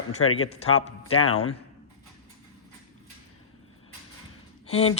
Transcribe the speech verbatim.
and try to get the top down. And